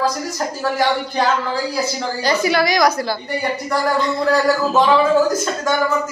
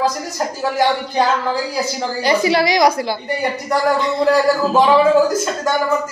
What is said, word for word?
बसिली छट्टी गली आउरी फ्यान लगे एसी लगे एसी लगे बसिलो इते एठी तले रूम रे ले गरम रे होती छट्टी तले